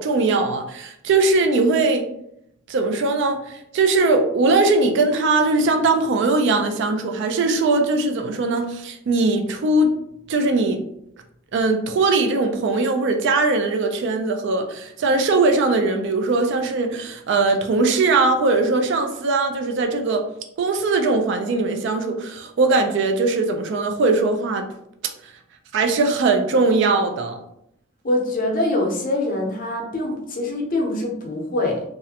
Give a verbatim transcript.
重要啊，就是你会怎么说呢？就是无论是你跟他就是像当朋友一样的相处，还是说就是怎么说呢？你出就是你嗯脱离这种朋友或者家人的这个圈子和像是社会上的人，比如说像是呃同事啊，或者说上司啊，就是在这个公司的这种环境里面相处，我感觉就是怎么说呢？会说话还是很重要的。我觉得有些人他并其实并不是不会，